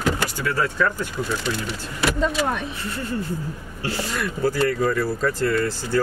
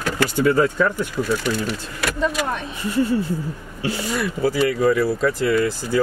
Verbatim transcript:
Может, тебе дать карточку какую-нибудь? Давай. Вот я и говорил, у Кати сидела.